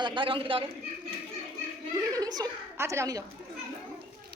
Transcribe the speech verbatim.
দাদা গ্রাউন্ড দিতে দাও আচ্ছা যাও নিয়ে যাও